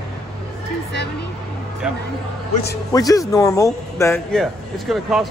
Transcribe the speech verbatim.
two seventy. Yep. Which which is normal. That yeah, it's going to cost